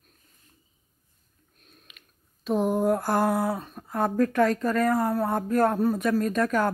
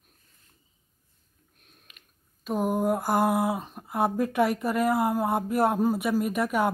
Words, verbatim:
तो आ, आप भी ट्राई करें, हम आप भी आप जब मैदा के आप